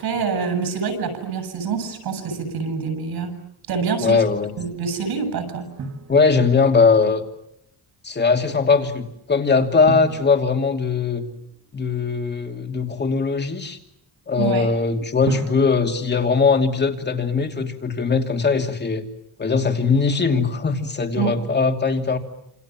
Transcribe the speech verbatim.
Après, euh, mais c'est vrai que la première saison, je pense que c'était l'une des meilleures. T'aimes bien ce Ouais, type ouais. de, de série ou pas, toi? Ouais, j'aime bien. Bah, c'est assez sympa parce que comme il n'y a pas, tu vois, vraiment de, de, de chronologie, Ouais. euh, tu vois, tu peux, euh, s'il y a vraiment un épisode que tu as bien aimé, tu vois, tu peux te le mettre comme ça et ça fait, on va dire, ça fait mini-film, quoi. Ça dure Mm. pas, pas hyper.